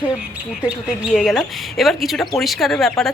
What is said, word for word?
বুথে টুতে দিয়ে গেলাম। এবার কিছুটা পরিষ্কারের ব্যাপার